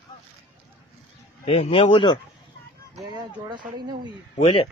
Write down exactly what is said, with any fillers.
Eh, ne bolo? Ya ya joda sadi na hui. Boleh.